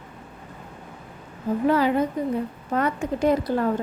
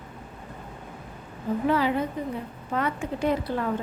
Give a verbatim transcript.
அவ்வளோ அழகுங்க, பார்த்துக்கிட்டே இருக்கலாம் அவரை.